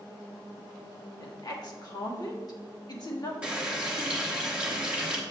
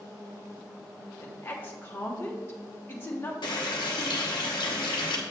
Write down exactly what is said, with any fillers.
An ex-convict? It's enough.